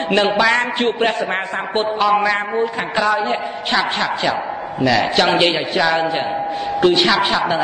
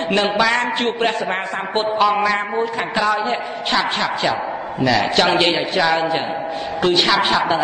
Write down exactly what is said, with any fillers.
nâng ban chua pre sama samput on nam mũi khẳng còi nè chạp chạp chạp nè chẳng gì là trơn chẳng cứ chạp chạp